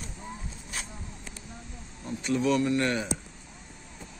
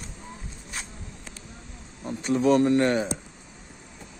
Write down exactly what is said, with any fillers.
نطلبوها من